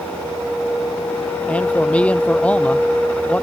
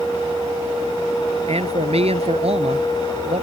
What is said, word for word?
And for me and for Alma, what